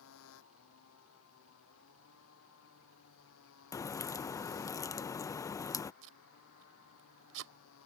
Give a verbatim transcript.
(no speech)